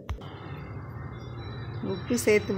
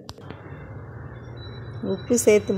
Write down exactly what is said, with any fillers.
உப்பு சேர்த்து